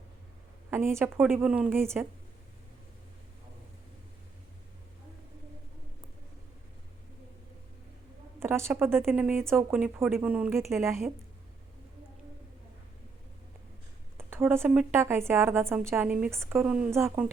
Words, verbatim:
आणि ह्याच्या फोडी बनवून घ्यायच्यात. तर अशा पद्धतीने मी चौकोनी फोडी बनवून घेतलेल्या आहेत. थोडंसं मीठ टाकायचं अर्धा चमचा आणि मिक्स करून झाकून